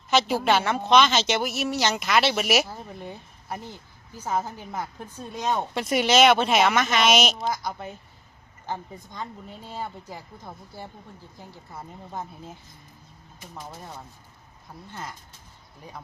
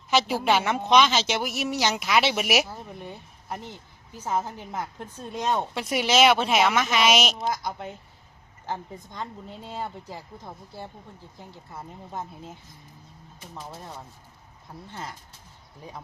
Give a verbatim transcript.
ถ้าจุกด่านน้ำคว้าหายใจว่าอิ่มยังท้าได้เบิดเลยท้าได้เบิดเลยอันนี้พี่สาวทั้งเดนมาร์กเพิ่นซื้อแล้วเพิ่นซื้อแล้วเพิ่นให้เอามาให้ว่าเอาไปอันเป็นสะพานบุญแน่ๆไปแจกผู้เฒ่าผู้แก่ผู้เพิ่นเจ็บแข้งเจ็บขาในหมู่บ้านให้แน่เพิ่นเมาไว้แล้วพันห้าเลยเอา